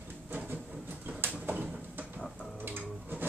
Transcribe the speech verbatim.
Uh-oh.